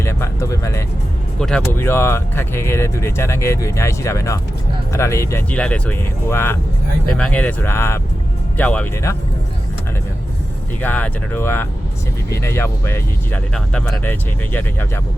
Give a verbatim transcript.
လည်းပတ်တော့ပြင်မဲ့လည်းကိုထပ်ပို့ပြီးတော့ခက်ခဲခဲ့တဲ့သူတွေကြမ်းတမ်းခဲ့တဲ့သူတွေအများကြီးရှိတာပဲเนาะအဲ့ဒါလေးပြန်ကြည့်လိုက်တယ်ဆိုရင်ကိုကပြန်မှန်းခဲ့တယ်ဆိုတာပြောက်သွားပြီလေเนาะအဲ့လိုမျိုးဒီကကျွန်တော်တို့ကစင်ပီပီနဲ့ရောက်ဖို့ပဲရည်ကြည့်တာလေเนาะတတ်မှတ်တဲ့အချိန်တွေရက်တွေရောက်ကြဖို့